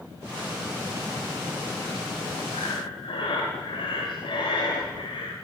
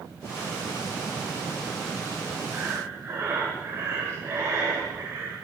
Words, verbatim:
(no speech)